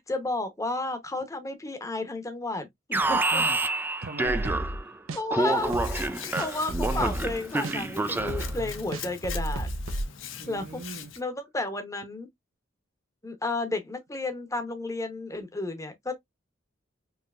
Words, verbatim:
จะบอกว่าเขาทำให้พี่อายทั้งจังหวัด Danger Core Corruption at one hundred fifty percent เพลงหัวใจกระดาษแล้วแล้วตั้งแต่วันนั้นเด็กนักเรียนตามโรงเรียนอื่นๆเนี่ยก็